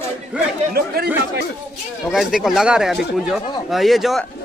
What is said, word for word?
तो गाइस देखो लगा रहे अभी कुंजो ये जो